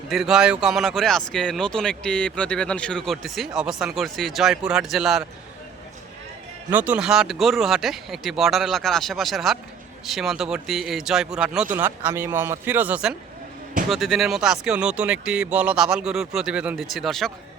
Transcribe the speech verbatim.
দীর্ঘায়ু কামনা করে আজকে নতুন একটি প্রতিবেদন শুরু করতেছি। অবস্থান করছি জয়পুরহাট জেলার নতুন হাট গরুর হাটে, একটি বর্ডার এলাকার আশেপাশের হাট, সীমান্তবর্তী এই জয়পুরহাট নতুন হাট। আমি মোহাম্মদ ফিরোজ হোসেন। প্রতিদিনের মতো আজকেও নতুন একটি বলদ আবাল গরুর প্রতিবেদন দিচ্ছি দর্শক।